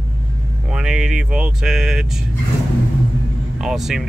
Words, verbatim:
one eighty voltage. All seem